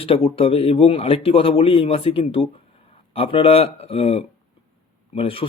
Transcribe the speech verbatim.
চেষ্টা করতে হবে। এবং আরেকটি কথা বলি, এই মাসে কিন্তু আপনারা মানে